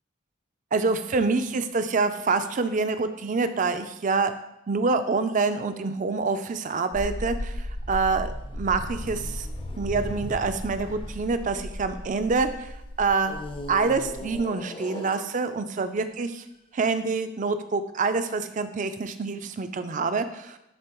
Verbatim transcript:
Also für mich ist das ja fast schon wie eine Routine, da ich ja nur online und im Homeoffice arbeite, äh, mache ich es mehr oder minder als meine Routine, dass ich am Ende äh, alles liegen und stehen lasse, und zwar wirklich Handy, Notebook, alles, was ich an technischen Hilfsmitteln habe.